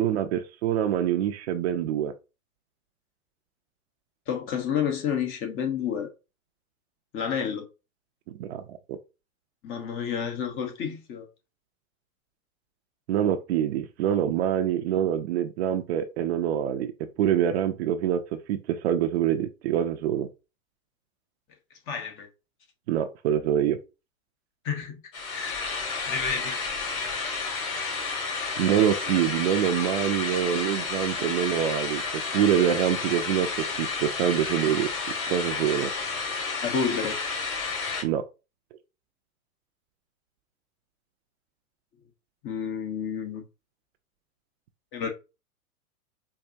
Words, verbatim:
Una persona ma ne unisce ben due. Tocca su una persona e unisce ben due. L'anello. Bravo. Mamma mia, sono fortissimo. Non ho piedi, non ho mani, non ho né zampe e non ho ali. Eppure mi arrampico fino al soffitto e salgo sopra i tetti. Cosa sono? Spider-Man. No, quello sono io. Rivedi. Non ho piedi, non ho mani, non ho né zampe e non ho ali. Eppure mi arrampico fino al soffitto e salgo sopra i tetti. Cosa sono? La polvere. No. Mm.